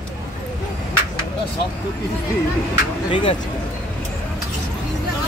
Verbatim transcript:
সব তো ঠিক আছে।